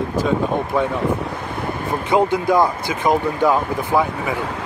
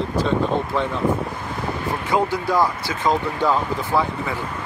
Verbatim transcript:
Turn the whole plane off. From cold and dark to cold and dark with a flight in the middle.